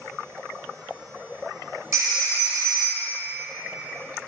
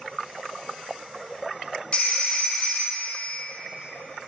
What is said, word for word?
(no speech)